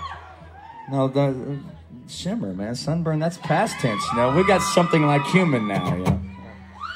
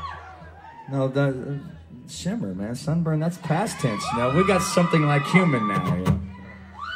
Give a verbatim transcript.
No, the uh, shimmer, man. Sunburn, that's past tense. You know, we got something like human now, you know.